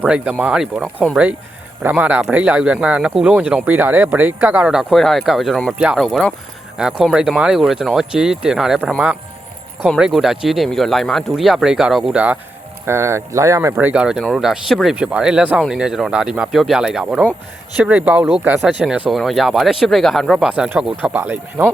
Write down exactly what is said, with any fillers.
break သမားတွေပေါ့နော် con break ပထမဒါ break လာယူတယ်နှစ်ခုလုံးကျွန်တော်ပေးထားတယ် break ကတ်ကတော့ဒါခွဲထားတဲ့ကတ်ကိုကျွန်တော်မပြတော့ပေါ့နော်အဲ con break သမားတွေကိုလည်းကျွန်တော်ကြေးတင်ထားတယ်ပထမ con break ကိုဒါကြေးတင်ပြီးတော့ line မှာဒုတိယ break ကတော့ခုဒါအဲလိုက်ရမယ့် break ကတော့ကျွန်တော်တို့ဒါeight break ဖြစ်ပါတယ်လက်ဆောင်အနေနဲ့ကျွန်တော်ဒါဒီမှာပြောပြလိုက်တာပေါ့နော်eight break ပေါက်လို့ကန်ဆက်ချင်တယ်ဆိုရင်တော့ရပါတယ်eight breakကone hundred percent ထွက်ကိုထွက်ပါလိမ့်မယ်နော်